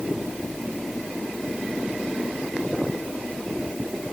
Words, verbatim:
(no speech)